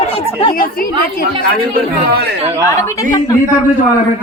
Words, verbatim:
నీ తరపు నుంచి వాళ్ళ